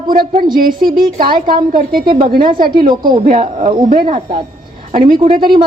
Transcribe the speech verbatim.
पुरत पण जेसीबी काय काम करते ते बघण्यासाठी लोक उभ्या उभे राहतात आणि मी कुठेतरी